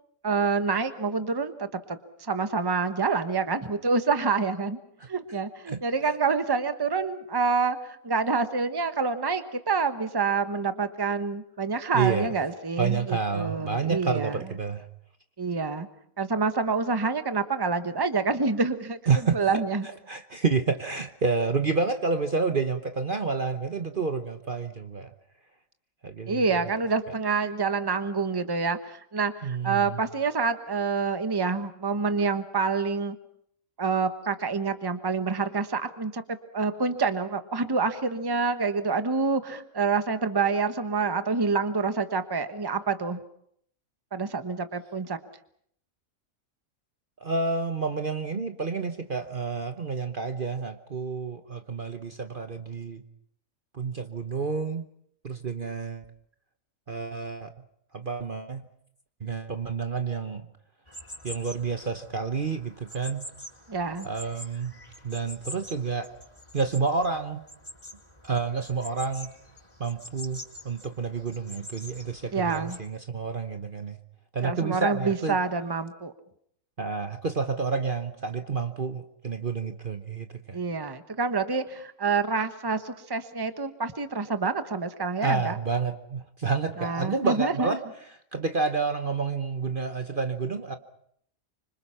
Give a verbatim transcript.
Eee, naik maupun turun tetap tet sama-sama jalan ya kan, butuh usaha ya kan. Ya, jadi kan kalau misalnya turun, eee, nggak ada hasilnya, kalau naik kita bisa mendapatkan banyak hal, Iya, ya nggak sih? banyak hal, Gitu, banyak hal dapat iya. kita. Iya, kan sama-sama usahanya kenapa nggak lanjut aja kan gitu kesimpulannya. Iya, ya rugi banget kalau misalnya udah nyampe tengah malahan kita udah turun, ngapain coba? Lagian juga Iya kan udah suka setengah jalan nanggung gitu ya. Nah, eee, mmm, pastinya saat, eee, ini ya, momen yang paling, eee, Kakak ingat yang paling berharga saat mencapai, eee, puncak nih, waduh akhirnya kayak gitu, aduh, eee, rasanya terbayar semua atau hilang tuh rasa capeknya, apa tuh pada saat mencapai puncak? eee, momen yang ini paling ini sih Kak, eee, aku nggak nyangka aja aku, eee, kembali bisa berada di puncak gunung, terus dengan, eee, apa namanya, dengan pemandangan yang yang luar biasa sekali gitu kan, Ya, mmm, dan terus juga nggak semua orang Eee, nggak semua orang mampu untuk mendaki gunung, nah itu dia itu sih aku bilang ya, sih, nggak semua orang gitu kan ya. Dan nggak aku semua bisa orang nih, aku bisa dan mampu. heeh, aku salah satu orang yang saat itu mampu naik gunung itu, gitu Kak. Iya, itu kan berarti, eee, rasa suksesnya itu pasti terasa banget sampai sekarang ya, Ah, Kak? banget banget Kak, aku Nah. bahkan malah ketika ada orang ngomongin guna eee, cerita naik gunung,